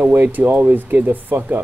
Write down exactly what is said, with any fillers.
way to always get the fuck up.